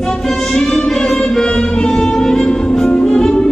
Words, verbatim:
(no speech)